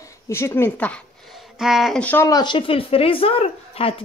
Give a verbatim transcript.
يشيط من تحت. ها ان شاء الله هتشيل في الفريزر هت